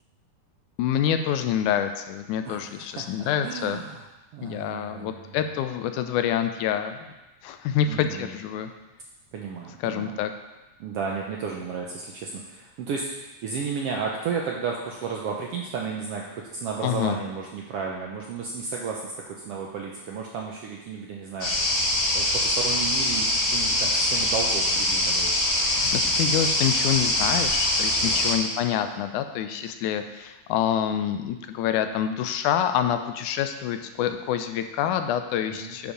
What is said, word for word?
Мне тоже не нравится. Вот мне тоже, если честно, не нравится. Я А, вот эту этот вариант я не мгм. поддерживаю, Понимаю, скажем понимаю. так. Да, нет, мне тоже не нравится, если честно. Ну, то есть, извини меня, а кто я тогда в прошлый раз был? А прикиньте, там, я не знаю, какое-то Мгм. ценообразование, может, неправильное. Может, мы с- не согласны с такой ценовой политикой. Может, там еще какие-нибудь, я не знаю, в потустороннем мире есть какие-нибудь там системы долгов придуманные. Но тут и дело, что ничего не знаешь, то есть ничего не понятно, да. То есть если, ам, как говорят, там душа, она путешествует сквозь века, да, то есть, Мгм.